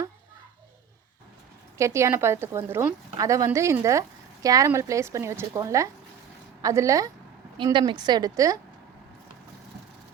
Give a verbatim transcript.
கெட்டியான பதத்துக்கு வந்துடும். அதை வந்து இந்த கேரமல் ப்ளேஸ் பண்ணி வச்சுருக்கோம்ல அதில் இந்த மிக்ஸை எடுத்து